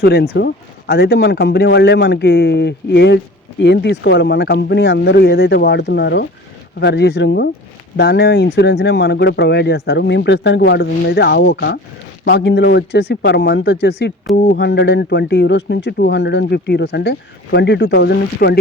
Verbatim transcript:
Insurance అదైతే మన company వాళ్ళే మనకి ఏ ఏం తీసుకోవాలి, మన కంపెనీ అందరూ ఏదైతే వాడుతున్నారో ఫర్జీస్రింగ్ దాన్నే ఇన్సూరెన్స్నే మనకు కూడా ప్రొవైడ్ చేస్తారు. మేము ప్రస్తుతానికి వాడుతుంది అయితే ఆవోకా. మాకు ఇందులో వచ్చేసి పర్ మంత్ వచ్చేసి two hundred and twenty euros నుంచి two hundred and fifty euros అంటే ట్వంటీ టూ థౌజండ్ నుంచి ట్వంటీ